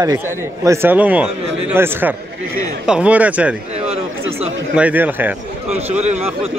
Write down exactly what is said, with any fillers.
عليك الله يسهلهم الله يسخر اخبارات هذه ايوا الوقت صافي الله يدير الخير مشغولين مع خوتنا